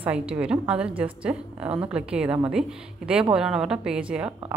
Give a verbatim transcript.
Site വരും. അതിൽ just ഒന്ന് ക്ലിക്ക് ചെയ്താൽ മതി. ഇതേപോലെയാണ് അവരുടെ പേജ്